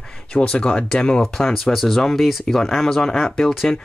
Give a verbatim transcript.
You also got a demo of Plants versus Zombies. You got an Amazon app built in,